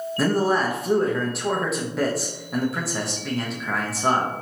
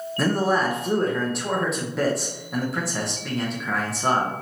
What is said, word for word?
Then the lad flew at her and tore her to bits, and the princess began to cry and sob.